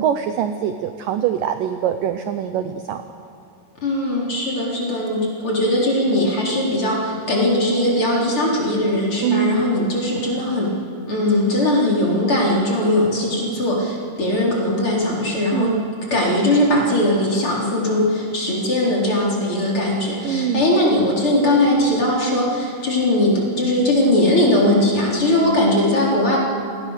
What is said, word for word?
够实现自己就长久以来的一个人生的一个理想。嗯，是的，是的，你我觉得就是你还是比较感觉你是一个比较理想主义的人，是吧？然后你就是真的很，嗯，真的很勇敢，有这种勇气去做别人可能不敢想的事，然后敢于就是把自己的理想付诸实践的这样子的一个感觉。哎，那你我记得你刚才提到说，就是你就是这个年龄的问题啊，其实我感觉在国外。